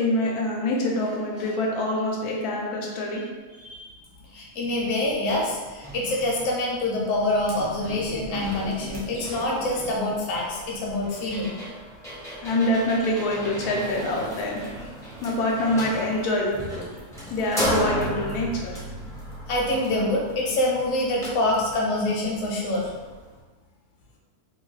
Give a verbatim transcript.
in my uh, nature documentary, but almost a character study. In a way, yes, it's a testament to the power of observation and connection. It's not just about facts, it's about feeling. I'm definitely going to check that out then. My partner might enjoy it. They are avoiding nature. I think they would. It's a movie that sparks conversation for sure.